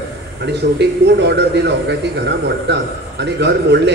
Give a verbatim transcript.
आणि शेवटी court order दिलो काय ती घरां मोडटा आणि घर मोडले